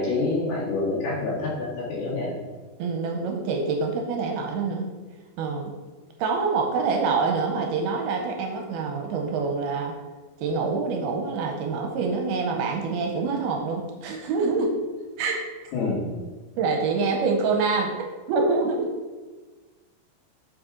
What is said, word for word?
trí mà vừa mình cắt mình thích nữa, theo kiểu giống vậy đó. Ừm, đúng, đúng, chị chị cũng thích cái thể loại đó nữa. Ờ, có một cái thể loại nữa mà chị nói ra chắc em bất ngờ, thường thường là chị ngủ đi ngủ á là chị mở phim đó nghe mà bạn chị nghe cũng hết hồn luôn. Ừm. Là chị nghe phim Conan.